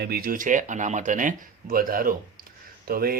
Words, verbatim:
બીજું છે અનામત અને વધારો. તો હવે